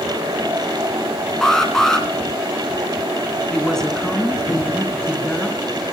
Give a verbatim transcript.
It was a common thing to develop